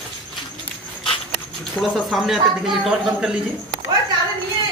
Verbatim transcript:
थोड़ा सा सामने आकर देखिए, टॉर्च बंद कर लीजिए।